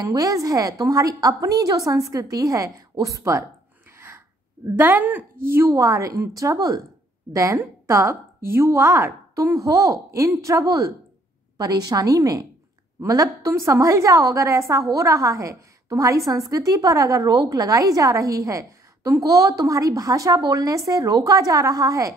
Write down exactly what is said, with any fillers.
Language है, तुम्हारी अपनी जो संस्कृति है उस पर, then you are in trouble, then तब यू आर तुम हो, इन ट्रबल परेशानी में, मतलब तुम संभल जाओ। अगर ऐसा हो रहा है, तुम्हारी संस्कृति पर अगर रोक लगाई जा रही है, तुमको तुम्हारी भाषा बोलने से रोका जा रहा है,